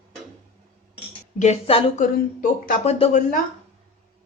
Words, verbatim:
Gas चालू करून तोफ तापत दवरला.